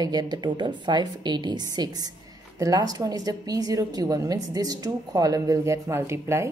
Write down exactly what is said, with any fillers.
I get the total five eighty-six. The last one is the P zero Q one, means these two column will get multiplied.